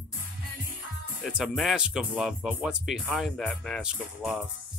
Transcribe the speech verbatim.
It's a mask of love, but what's behind that mask of love?